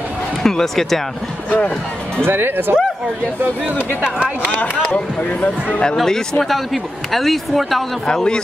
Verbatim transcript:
Let's get down. Uh, is that it? That's all? Or yes, so let's get the ice. Uh, At no, least four thousand people. At least four thousand followers. At least